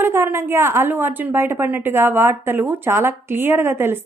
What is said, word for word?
కారణంగా అల్లు అర్జున్ బయటపడినట్టుగా వార్తలు చాలా క్లియర్గా తెలుస్తాయి.